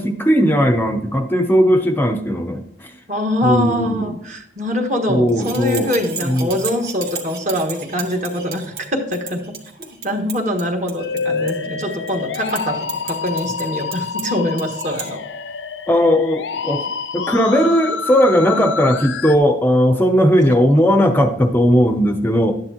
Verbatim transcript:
低いんじゃないかなって勝手に想像してたんですけどね。ああ、なるほど。そうそういうふうになんかオゾン層とかお空を見て感じたことがなかったから。なるほど、なるほどって感じですね。ちょっと今度高さとか確認してみようかなと思います、空の。あの、比べる空がなかったらきっと、あそんな風には思わなかったと思うんですけど、